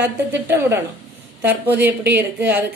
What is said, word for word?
சத்து திட்டமிடணும். தற்போது எப்படி இருக்கு, அதுக்கு